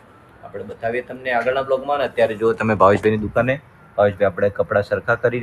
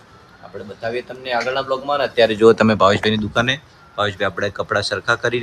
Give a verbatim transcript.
આપણે બતાવીએ તમને આગળના બ્લોગમાં. ને અત્યારે જો તમે ભાવેશભાઈની દુકાને, ભાવેશભાઈ આપણે કપડાં સરખા કરી